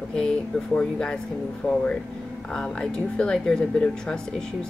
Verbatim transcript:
okay, before you guys can move forward. Um, I do feel like there's a bit of trust issues